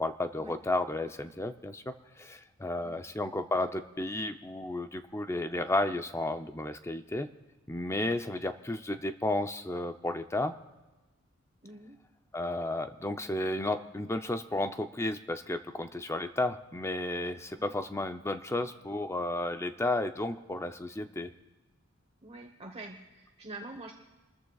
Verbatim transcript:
parle pas de Ouais. retard de la S N C F, bien sûr. Heu, si on compare à d'autres pays où, du coup, les les rails sont de mauvaise qualité, mais ça veut dire plus de dépenses, heu, pour l'État. Mmh mh. Heu, donc c'est une en une bonne chose pour l'entreprise parce qu'elle peut compter sur l'État, mais c'est pas forcément une bonne chose pour, heu, l'État et donc pour la société. Ouais, enfin, finalement, moi, je